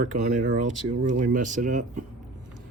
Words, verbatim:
work on it or else you'll really mess it up.